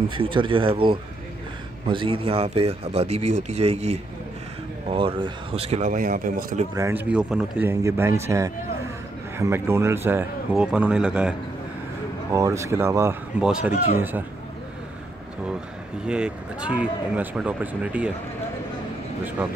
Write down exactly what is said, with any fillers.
In future जो है वो मज़ीद यहाँ पे आबादी भी होती जाएगी और उसके अलावा यहाँ पे मुख्तलिफ़ ब्रांड्स भी ओपन होते जाएंगे। बैंक्स हैं, मैकडोनल्ड्स है वो ओपन होने लगा है और उसके अलावा बहुत सारी चीज़ें सर। तो ये एक अच्छी इन्वेस्टमेंट अपॉर्चुनिटी है जिसको